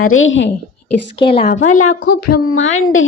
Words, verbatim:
तारे हैं। इसके अलावा लाखों ब्रह्मांड